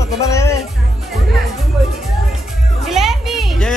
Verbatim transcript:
Kemana ya?